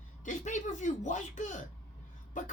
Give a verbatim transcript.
This pay-per-view was good.